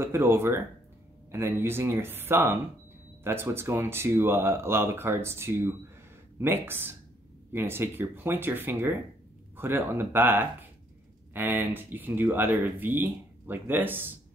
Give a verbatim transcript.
flip it over, and then using your thumb, that's what's going to uh, allow the cards to mix. You're gonna take your pointer finger, put it on the back, and you can do either a V like this,